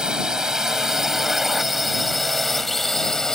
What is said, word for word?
(no speech)